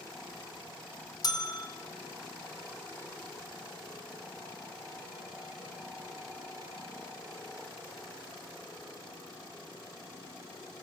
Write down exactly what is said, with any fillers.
(no speech)